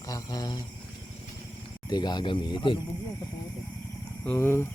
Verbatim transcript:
Kaka... Hindi gagamitin. Hmm.